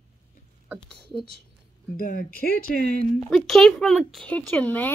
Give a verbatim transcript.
A kitchen. The kitchen. We came from a kitchen, man.